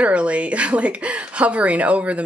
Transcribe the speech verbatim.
literally like hovering over the